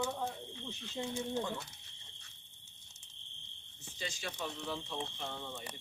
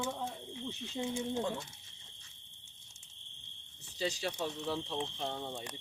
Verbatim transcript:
Bu şişenin yerine de. Biz keşke fazladan tavuk falan alaydık.